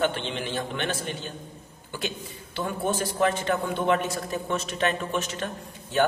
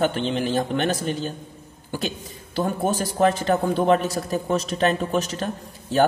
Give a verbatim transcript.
तो ये मैंने यहाँ पे माइनस ले लिया। ओके, तो हम कोस स्क्वायर थीटा को हम दो बार लिख सकते हैं, cos theta into cos theta, या